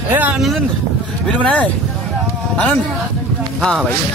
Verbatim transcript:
आनंद video बनाए आनंद। हाँ भाई।